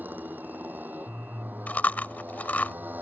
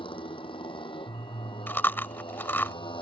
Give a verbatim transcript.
(no speech)